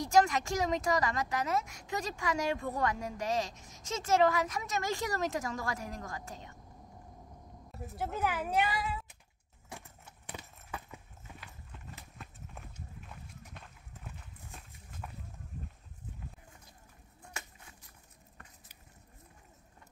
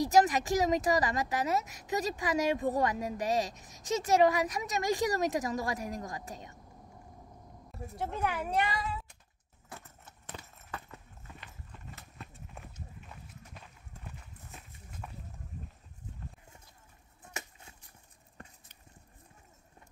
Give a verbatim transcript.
이 점 사 킬로미터 남았다는 표지판을 보고 왔는데 실제로 한 삼 점 일 킬로미터 정도가 되는 것 같아요. 쪼삐다 안녕.